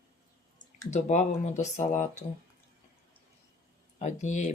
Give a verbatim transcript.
Добавимо до салату однієї